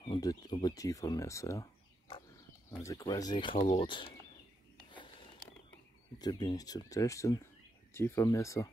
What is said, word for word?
ободтiefer messer. Also quasi halot. Hier bin ich zum Testen. Tiefer Messer.